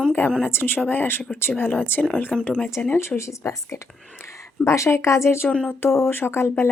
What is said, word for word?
কেমন আছেন সবাই? আশা করছি ভালো আছেন। Welcome to my channel সুশিস basket. বাসায় কাজের জন্য তো সকালবেলা